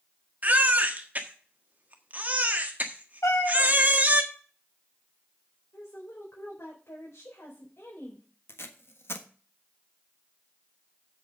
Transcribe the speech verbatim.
There's a little girl back there and she hasn't any.